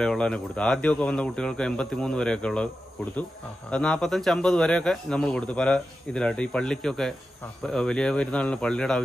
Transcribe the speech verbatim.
ഉള്ളതിനെ കൊടുത്തു. ആദ്യമൊക്കെ വന്ന കുട്ടികൾക്ക് എൺപത്തിമൂന്ന് വരെയൊക്കെ ഉള്ള കൊടുത്തു. അത് നാൽപ്പത്തഞ്ച് അമ്പത് വരെയൊക്കെ നമ്മൾ കൊടുത്തു. പല ഇതിലായിട്ട് ഈ പള്ളിക്കൊക്കെ വലിയ പെരുന്നാളിന് പള്ളിയുടെ